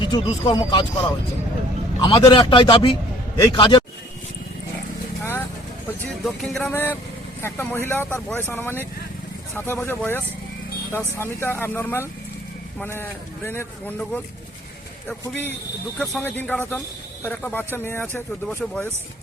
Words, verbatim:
কিছু দুষ্কর্ম কাজ করা হয়েছে। আমাদের একটাই দাবি এই কাজে। হ্যাঁ বলছি, দক্ষিণ গ্রামের একটা মহিলা, তার বয়স আনুমানিক সাতাশ বছর বয়স, তার স্বামীটা অ্যাবনর্মাল, মানে ব্রেনের গন্ডগোল, খুবই দুঃখের সঙ্গে দিন কাটাতেন। তার একটা বাচ্চা মেয়ে আছে, চোদ্দ বছর বয়স।